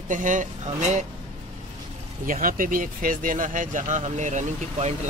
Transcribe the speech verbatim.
हैं हमें यहाँ पे भी एक फेस देना है जहाँ हमने रनिंग की पॉइंट